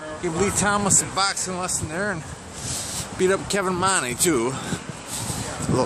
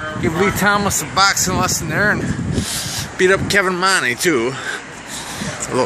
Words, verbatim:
Give Lee Thomas a boxing lesson there and beat up Kevin Money too.